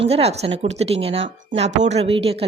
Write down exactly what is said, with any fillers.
ஆப்ஷனை கொடுத்துட்டிங்கன்னா நான் போடுற வீடியோக்கள்